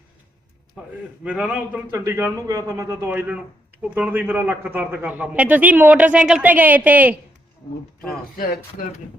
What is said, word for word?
ਮੇਰਾ ਨਾ ਉਦੋਂ ਚੰਡੀਗੜ੍ਹ ਨੂੰ ਗਿਆ ਤਾਂ ਮੈਂ ਤਾਂ ਦਵਾਈ ਲੈਣ ਉਦੋਂ ਦੀ ਮੇਰਾ ਲੱਕ ਦਰਦ ਕਰਦਾ। ਤੁਸੀਂ ਮੋਟਰਸਾਈਕਲ ਤੇ ਗਏ ਤੇ? ਮੋਟਰਸਾਈਕਲ